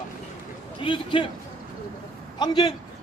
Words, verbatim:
주리스팀 당진